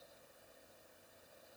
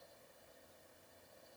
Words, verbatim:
(no speech)